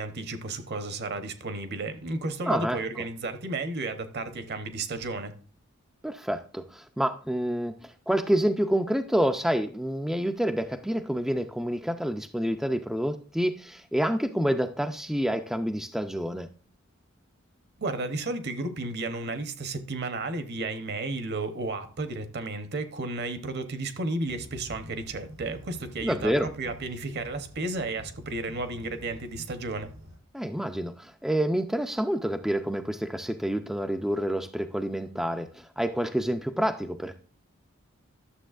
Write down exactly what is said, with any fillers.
anticipo su cosa sarà disponibile. In questo modo Ah, puoi ecco. organizzarti meglio e adattarti ai cambi di stagione. Perfetto, ma mh, qualche esempio concreto, sai, mi aiuterebbe a capire come viene comunicata la disponibilità dei prodotti e anche come adattarsi ai cambi di stagione. Guarda, di solito i gruppi inviano una lista settimanale via email o o app direttamente con i prodotti disponibili e spesso anche ricette. Questo ti aiuta Davvero? proprio a pianificare la spesa e a scoprire nuovi ingredienti di stagione. Eh, immagino. E mi interessa molto capire come queste cassette aiutano a ridurre lo spreco alimentare. Hai qualche esempio pratico per